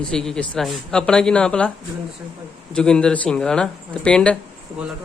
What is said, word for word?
ਸੀ ਕਿ ਕਿਸ ਤਰ੍ਹਾਂ ਹੀ। ਆਪਣਾ ਕੀ ਨਾਮ ਭਲਾ? ਜੋਗਿੰਦਰ ਸਿੰਘ। ਜੋਗਿੰਦਰ ਸਿੰਘ ਹਨਾ। ਤੇ ਪਿੰਡ